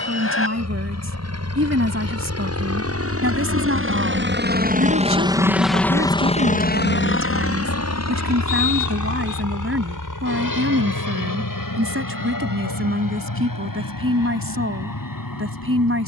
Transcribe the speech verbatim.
according to my words, even as I have spoken. Now this is not all. Little children have words given to them many times, which confound the wise and the learned. For I am infirm, and such wickedness among this people doth pain my soul, doth pain my